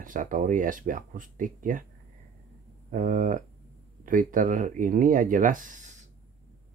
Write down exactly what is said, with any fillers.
Satori S B Akustik ya. E, Twitter ini ya jelas